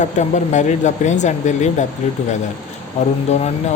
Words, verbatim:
September married the prince and they lived happily together. और उन दोनों ने